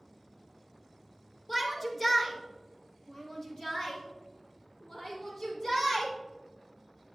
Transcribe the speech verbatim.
Why won't you die? Why won't you die? Why won't you die?